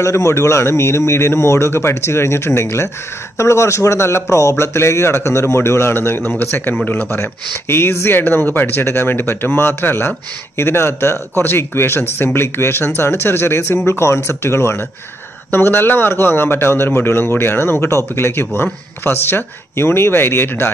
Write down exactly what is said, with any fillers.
ഒരു മൊഡ്യൂളാണ്. മീനും മീഡിയനും മോഡും ഒക്കെ പഠിച്ചു കഴിഞ്ഞിട്ടുണ്ടെങ്കിൽ നമ്മൾ കുറച്ചും കൂടെ നല്ല പ്രോബ്ലത്തിലേക്ക് കടക്കുന്ന ഒരു മൊഡ്യൂളാണെന്ന് നമുക്ക് സെക്കൻഡ് മൊഡ്യൂളിന് പറയാം. ഈസി ആയിട്ട് നമുക്ക് പഠിച്ചെടുക്കാൻ വേണ്ടി പറ്റും. മാത്രമല്ല ഇതിനകത്ത് കുറച്ച് ഇക്വേഷൻസ്, സിമ്പിൾ ഇക്വേഷൻസ് ആണ്, ചെറിയ ചെറിയ സിമ്പിൾ കോൺസെപ്റ്റുകളുമാണ്. നമുക്ക് നല്ല മാർക്ക് വാങ്ങാൻ പറ്റാവുന്ന ഒരു മൊഡ്യൂളും കൂടിയാണ്. നമുക്ക് ടോപ്പിക്കിലേക്ക് പോകാം. First univariate data.